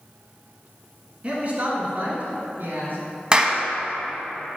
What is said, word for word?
Can't we stop and fight? He asked.